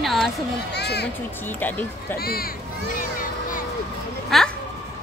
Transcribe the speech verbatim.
Nah, semua semua cuci tak ada, tak ada. Ha?